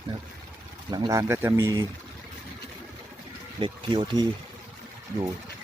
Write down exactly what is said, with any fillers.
นะครับหลังร้านก็จะมีเหล็ก ที โอ ที อยู่